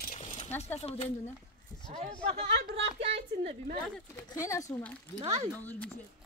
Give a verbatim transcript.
ناس كاسبوا دين دونا. بقى عاد برافي عايز النبي ما. هنا شو ما. ناي.